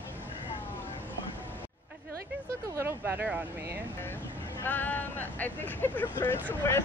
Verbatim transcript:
I feel like these look a little better on me. Um, I think I prefer to wear